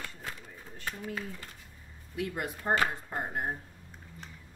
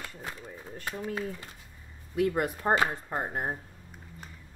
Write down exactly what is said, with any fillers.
There's the way it is. Show me Libra's partner's partner.